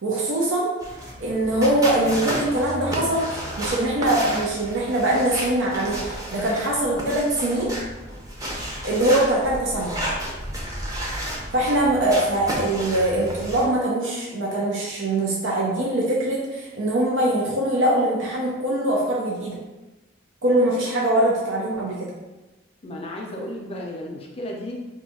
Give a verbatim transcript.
وخصوصا ان هو ان كل الكلام ده حصل مش ان احنا مش ان احنا بقالنا سنين عليه، ده كان حصل ثلاث سنين اللي هو بتاع ثالثه ثانوي. فاحنا الطلاب ما كانوش ما كانوش مستعدين لفكره ان هم يدخلوا يلاقوا الامتحان كله افكار جديده، كله ما فيش حاجه وردت عليهم قبل كده. ما انا عايزه اقول لك بقى المشكله دي